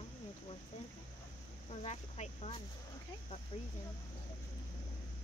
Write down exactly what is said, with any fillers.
It's worth it. It was actually quite fun. Okay. But freezing.